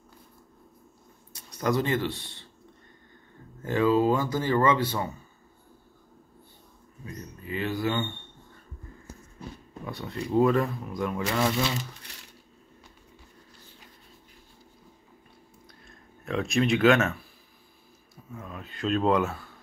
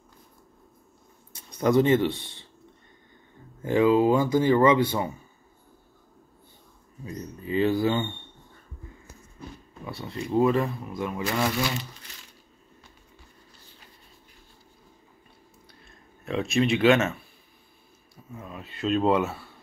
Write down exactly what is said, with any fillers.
Estados Unidos. É o Anthony Robinson. Beleza. Próxima figura. Vamos dar uma olhada. É o time de Gana. Oh, show de bola.